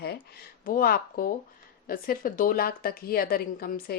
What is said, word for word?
है वो आपको सिर्फ दो लाख तक ही अदर इनकम से